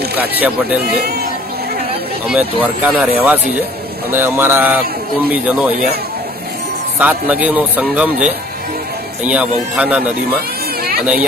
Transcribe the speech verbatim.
કાછિયા પટેલ છે, અમે દ્વારકાના રહેવાસી છે અને અમારા કુટુંબીજનો અહીંયા સાત નદીનો સંગમ છે અહીંયા વૌઠાના નદીમાં અને અહીંયા